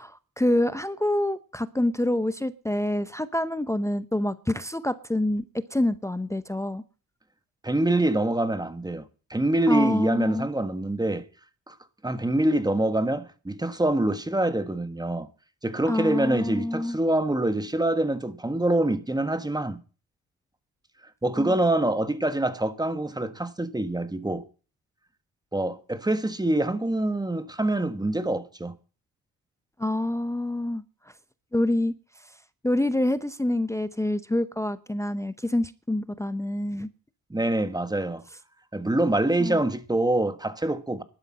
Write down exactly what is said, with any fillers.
그 한국 가끔 들어오실 때 사가는 거는 또 막 육수 같은 액체는 또 안 되죠? 백 밀리리터 넘어가면 안 돼요. 백 밀리리터 이하면 어. 상관없는데 그 한 백 밀리리터 넘어가면 위탁수화물로 실어야 되거든요. 이제 그렇게 되면은 이제 아. 위탁수화물로 이제 실어야 되는 좀 번거로움이 있기는 하지만 뭐 그거는 어디까지나 저가 항공사를 탔을 때 이야기고 뭐 에프에스씨 항공 타면은 문제가 없죠. 아. 요리 요리를 해 드시는 게 제일 좋을 것 같긴 하네요, 기생식품보다는. 네네. 맞아요. 아 물론 말레이시아 음. 음식도 다채롭고